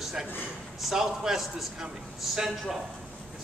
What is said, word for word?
Second. Southwest is coming. Central.